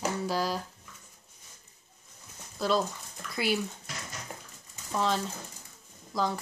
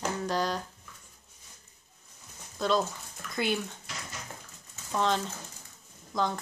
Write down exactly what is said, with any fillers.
and the little cream fawn lung.